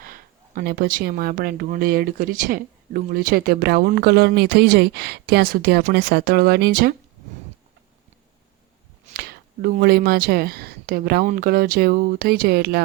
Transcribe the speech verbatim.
અને પછી એમાં આપણે ડુંગળી એડ કરી છે. ડુંગળી છે તે બ્રાઉન કલરની થઈ જાય ત્યાં સુધી આપણે સાતળવાની છે. ડુંગળીમાં છે તે બ્રાઉન કલર જેવું થઈ જાય એટલે